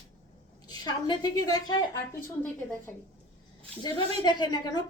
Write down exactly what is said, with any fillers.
সামনে থেকে দেখাই আর পিছন থেকে দেখাই, যেভাবেই দেখাই না কেন